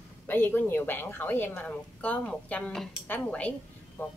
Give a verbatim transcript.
Bởi vì có nhiều bạn hỏi em mà có một trăm tám mươi bảy, một